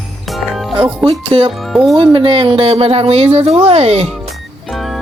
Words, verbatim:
เอาคุยเกือบโอ้ยแมลงเดินมาทางนี้ซะด้วย